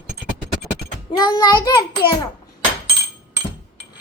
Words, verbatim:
നന്നായിട്ട് ഇരട്ടിയണം.